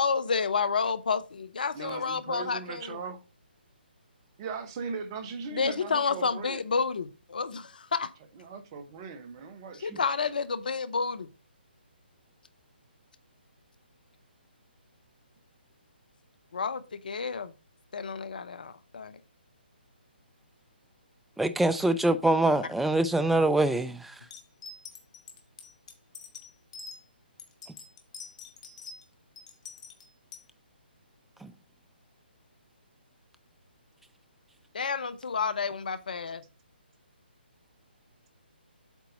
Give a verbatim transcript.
was that while Roll posted? Y'all seen what Roll posted? Yeah, I seen it. Don't you see Then she talking about some big booty. What's no, that's her friend, man. Like she, she called that nigga big booty. Roll thick ass. Standing on that goddamn thing. They can't switch up on my and it's another way. Damn, them two all day went by fast.